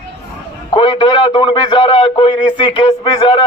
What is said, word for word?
कोई देहरादून भी जा रहा है, कोई ऋषिकेश भी जा रहा है।